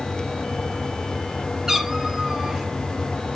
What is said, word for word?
(no speech)